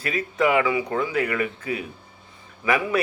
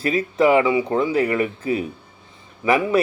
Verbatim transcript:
சிரித்தாடும் குழந்தைகளுக்கு நன்மை